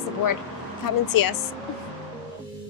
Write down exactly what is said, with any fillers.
support. Come and see us.